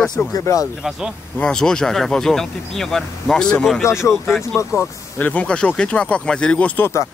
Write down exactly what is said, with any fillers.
Cachorro quebrado. Já vazou? Vazou já, já vazou. Dá um tempinho agora. Nossa, ele mano. Ele levou um cachorro quente e uma coca. Ele levou um cachorro quente e uma coca, mas ele gostou, tá?